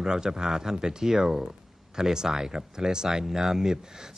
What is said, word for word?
เราจะพาท่านไปเที่ยวทะเลทรายครับทะเลทรายนามิบ